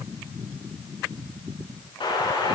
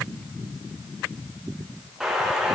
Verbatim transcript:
(no speech)